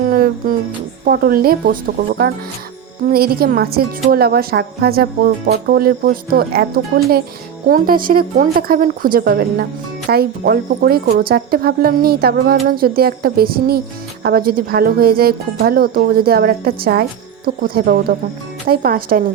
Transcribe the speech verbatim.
পটল দিয়ে পোস্ত করব, কারণ এদিকে মাছের ঝোল আবার শাক ভাজা পটলের পোস্ত এত করলে কোনটা ছেড়ে কোনটা খাবেন খুঁজে পাবেন না, তাই অল্প করেই করো। চারটে ভাবলাম নিই, তারপর ভাবলাম যদি একটা বেশি নিই আবার যদি ভালো হয়ে যায় খুব ভালো, তো যদি আবার একটা চাই তো কোথায় পাবো তখন, তাই পাঁচটায় নিই।